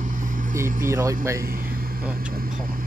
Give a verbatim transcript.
E ពីររយបី ចុះផុស